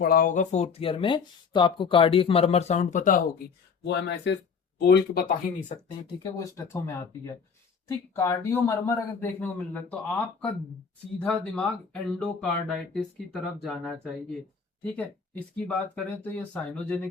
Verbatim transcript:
पढ़ा होगा fourth year में, तो आपको कार्डियक मरमर साउंड पता होगी, वो हम ऐसे बोल के बता ही नहीं सकते हैं, ठीक है, वो स्टेथो में आती है। ठीक, कार्डियो मरमर अगर देखने को मिल रहा है तो आपका सीधा दिमाग एंडोकार्डाइटिस की तरफ जाना चाहिए। ठीक है, इसकी बात करें तो ये साइनोजेनिक